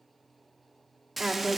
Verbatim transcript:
And the